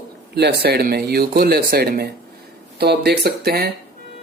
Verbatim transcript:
Left side में, you को left side में। तो आप देख सकते हैं